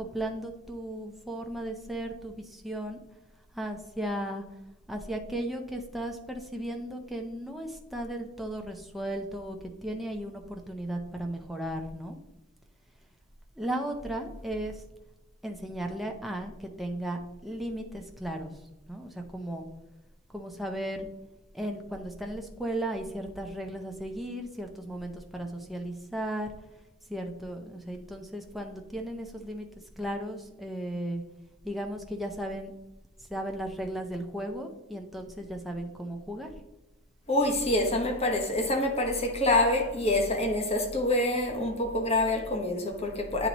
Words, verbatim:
acoplando tu forma de ser, tu visión hacia, hacia aquello que estás percibiendo que no está del todo resuelto o que tiene ahí una oportunidad para mejorar, ¿no? La otra es enseñarle a que tenga límites claros, ¿no? O sea, como, como saber en, cuando está en la escuela hay ciertas reglas a seguir, ciertos momentos para socializar, cierto, o sea, entonces cuando tienen esos límites claros, eh, digamos que ya saben, saben las reglas del juego y entonces ya saben cómo jugar. Uy, sí, esa me parece, esa me parece clave y esa, en esa estuve un poco grave al comienzo porque por